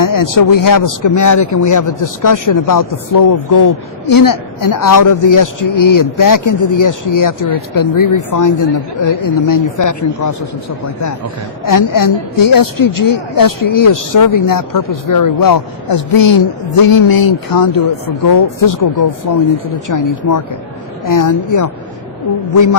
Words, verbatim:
And so we have a schematic and we have a discussion about the flow of gold in and out of the S G E and back into the S G E after it's been re-refined in the uh, in the manufacturing process and stuff like that. Okay. And and the S G E is serving that purpose very well as being the main conduit for gold, physical gold flowing into the Chinese market. And you know, we might